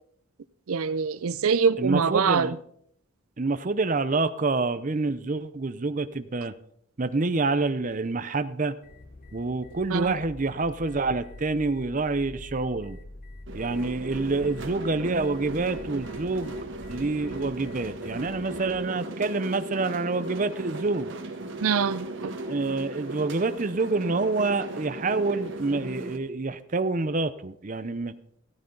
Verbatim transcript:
يعني ازاي يبقوا مع المفروض بعض؟ المفروض العلاقة بين الزوج والزوجة تبقى مبنية على المحبة، وكل اه. واحد يحافظ على التاني ويراعي شعوره. يعني ال- الزوجة ليها واجبات والزوج ليه واجبات. يعني أنا مثلا أنا أتكلم مثلا عن واجبات الزوج. اه. آه، واجبات الزوج إن هو يحاول ما- يحتوي مراته. يعني